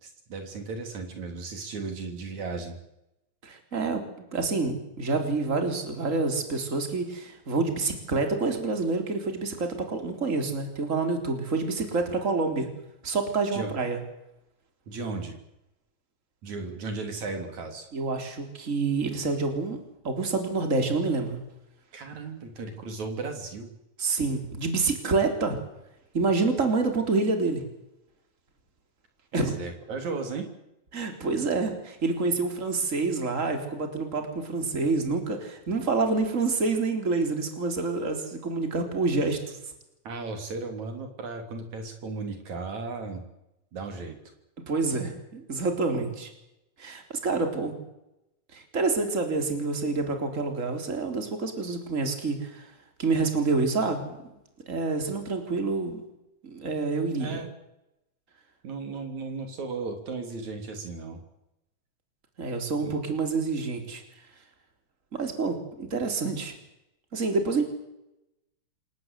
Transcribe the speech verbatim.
Deve ser interessante mesmo, esse estilo de, de viagem. É, assim, já vi vários, várias pessoas que vão de bicicleta. Eu conheço um brasileiro que ele foi de bicicleta pra Colômbia. Não conheço, né? Tem um canal no YouTube. Foi de bicicleta pra Colômbia. Só por causa de De, uma praia. de onde? De, de onde ele saiu, no caso? E eu acho que ele saiu de algum, algum estado do Nordeste, eu não me lembro. Caramba, então ele cruzou o Brasil. Sim, de bicicleta. Imagina o tamanho da panturrilha dele. Esse daí é corajoso, hein? Pois é, ele conheceu o francês lá e ficou batendo papo com o francês. Nunca, não falava nem francês nem inglês. Eles começaram a se comunicar por gestos. Ah, o ser humano, pra, quando quer se comunicar, dá um jeito. Pois é, exatamente. Mas, cara, pô, interessante saber assim que você iria pra qualquer lugar. Você é uma das poucas pessoas que eu conheço que, que me respondeu isso. Ah, é, sendo tranquilo, é, eu iria. É, não, não, não, não sou tão exigente assim, não. É, eu sou um pouquinho mais exigente. Mas, pô, interessante. Assim, depois